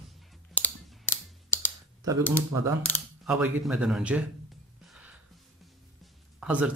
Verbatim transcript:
Tabii unutmadan ava gitmeden önce hazır